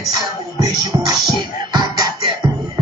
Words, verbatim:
Some visual shit.